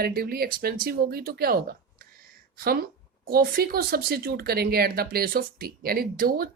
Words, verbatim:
comparatively expensive होगी तो क्या होगा, हम कॉफ़ी को सब्स्टिट्यूट करेंगे at the place of T, यानी दो